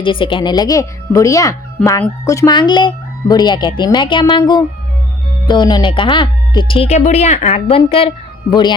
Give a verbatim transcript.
जैसे कहने लगे, बुढ़िया मांग कुछ मांग ले। बुढ़िया कहती, मैं क्या मांगू? तो उन्होंने कहा कि ठीक है बुढ़िया, आंख बंद कर। बुढ़िया